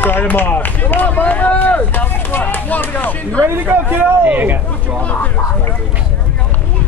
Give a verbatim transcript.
Start him off. Come on, Bubba! You ready to go, kiddo? Hey, I got